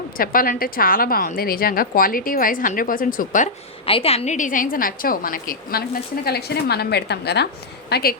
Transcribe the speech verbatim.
చెప్పాలంటే చాలా బాగుంది నిజంగా. Quality wise hundred percent super. అయితే అన్ని డిజైన్స్ నచ్చవు మనకి, మనకు నచ్చిన కలెక్షనే మనం పెడతాం కదా. నాకు